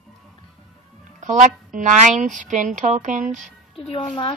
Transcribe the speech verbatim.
Collect nine spin tokens. Did you unlock